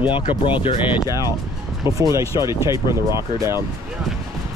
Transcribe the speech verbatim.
Walker brought their edge out before they started tapering the rocker down. Yeah.